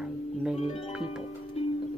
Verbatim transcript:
many people.